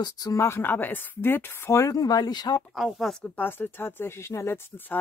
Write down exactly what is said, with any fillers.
zu machen, aber es wird folgen, weil ich habe auch was gebastelt tatsächlich in der letzten Zeit.